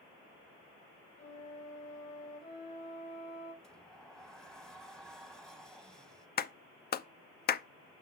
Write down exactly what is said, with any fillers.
(no speech)